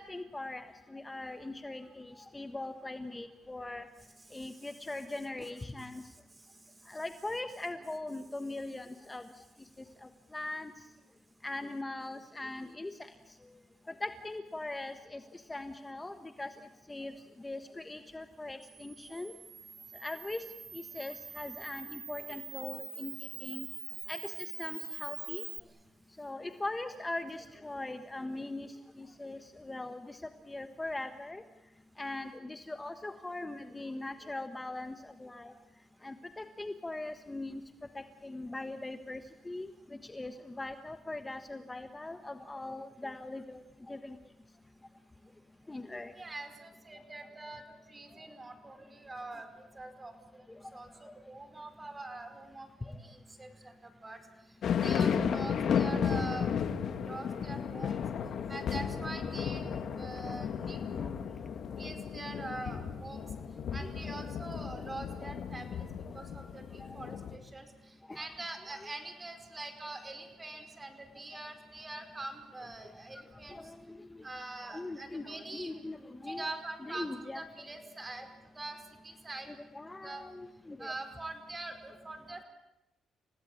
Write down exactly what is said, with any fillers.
Protecting forest, we are ensuring a stable climate for a future generations. Like forests are home to millions of species of plants, animals, and insects. Protecting forests is essential because it saves this creature for extinction. So every species has an important role in keeping ecosystems healthy. So if forests are destroyed, uh, many species will disappear forever, and this will also harm the natural balance of life. And protecting forests means protecting biodiversity, which is vital for the survival of all the living, living things in Earth. Yeah, as you said that the, the trees is not only uh, gives us the oxygen, it's also home of our home of many insects and the birds. They also lost their uh, lost their homes, and that's why they uh, need to replace their uh, homes, and they also lost their families because of the deforestations. And the uh, animals like uh, elephants and the deers, they are come uh, elephants uh, and many giraffe are come to the village side, to the city side, to the uh, for their for their